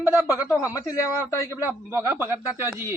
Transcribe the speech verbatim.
બધા ભગતો હમથી લેવા આવતા કે પેલા ભગત ના ત્યાં જઈએ